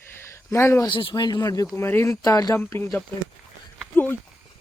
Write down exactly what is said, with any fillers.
man versus wild ಮಾಡಬೇಕು ಮಾರಿ, ಇಂಥ ಜಂಪಿಂಗ್ ಜಂಪಿಂಗ್